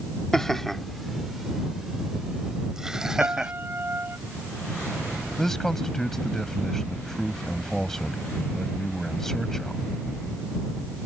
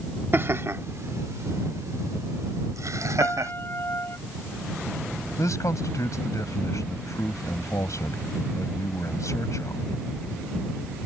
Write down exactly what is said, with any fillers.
This constitutes the definition of truth and falsehood that we were in search of.